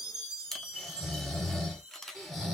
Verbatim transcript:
(no speech)